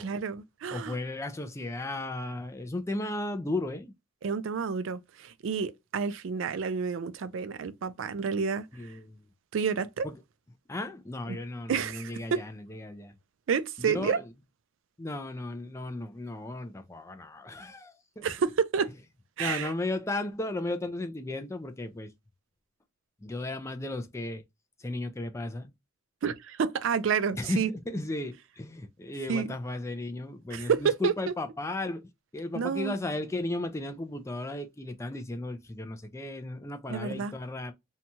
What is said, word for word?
Claro. O fue la sociedad. Es un tema duro, ¿eh? Es un tema duro. Y al final a mí me dio mucha pena el papá, en realidad. Mm, ¿Tú lloraste? porque- Ah, no, yo no, no, no llegué allá, no llegué allá. ¿En serio? Yo, no, no, no, no, no, no puedo, no. No, no me dio tanto, no me dio tanto sentimiento porque pues yo era más de los que, ese niño, ¿qué le pasa? Ah, claro, sí, Sí, y what sí. the fuck, ese niño, pues no es culpa del papá, el, el papá que iba a No, saber que el niño mantenía computadora y, y le estaban diciendo pues, yo no sé qué, una de palabra y verdad. toda rara.